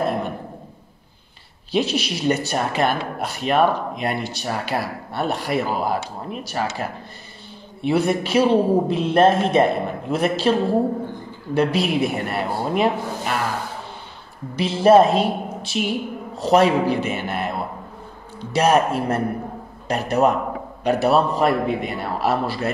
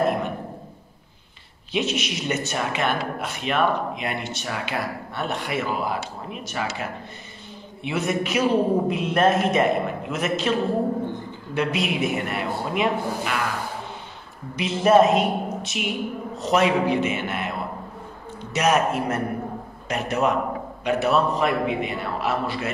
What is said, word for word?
دائما یەکیشیش لە چاکان ئەخیار یعنی چاکان لە خەیرەوە هاتووانە چاکان يذكره بالله دائما يذكره ببيري دهنايو ونيا آه. بالله چی خوای ببیر دهنايو دائما بردوام بردوام خوای ببیر دهنايو آموشگاری